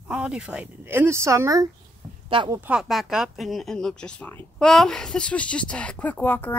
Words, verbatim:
all deflated. In the summer, that will pop back up and, and look just fine. Well, this was just a quick walk around.